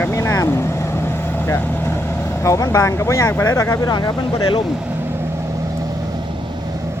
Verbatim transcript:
มีน้ำจะเขามันบางกับว่ายากไปได้หรอกครับพี่น้องครับมันบ่ได้ล่ม